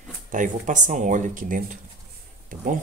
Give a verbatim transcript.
Tá? Eu vou passar um óleo aqui dentro, tá bom?